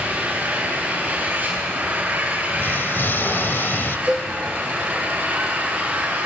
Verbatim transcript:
(no speech)